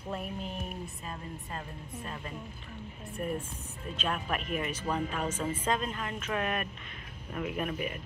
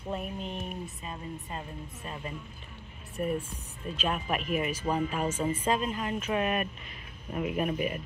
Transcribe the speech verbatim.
claiming seven seven seven. Says the jackpot here is one thousand seven hundred. Now we're gonna be